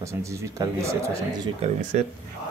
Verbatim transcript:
soixante-dix-huit quatre-vingt-sept soixante-dix-huit quatre-vingt-sept